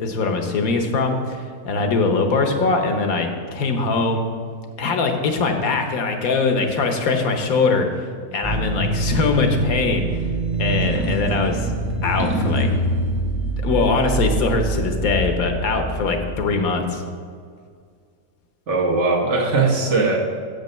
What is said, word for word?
This is what I'm assuming it's from. And I do a low bar squat, and then I came home, I had to like itch my back, and I go and like try to stretch my shoulder, and I'm in like so much pain, and and then I was out for like, well, honestly, it still hurts to this day, but out for like three months. Oh wow, that's uh